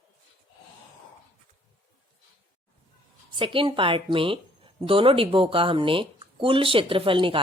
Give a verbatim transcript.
Second part में दोनों डिब्बों का हमने कुल क्षेत्रफल निकाला।